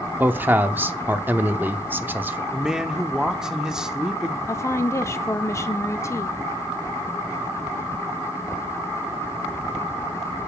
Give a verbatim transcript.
Both halves are eminently successful. A man who walks in his sleep and... A fine dish for missionary tea.